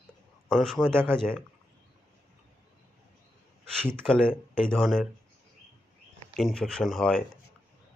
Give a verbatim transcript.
অনেক সময় দেখা যায় শীতকালে এই ধরনের ইনফেকশন হয়,